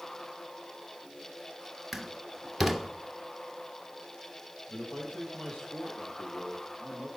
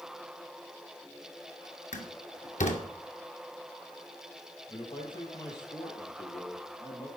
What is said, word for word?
But if I take my sport after work, I'm